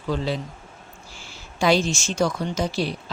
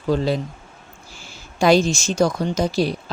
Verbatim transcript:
করলেন। তাই ঋষি তখন তাকে